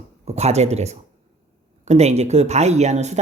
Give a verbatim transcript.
그 과제들에서. 근데 이제 그 바이 이하는 수단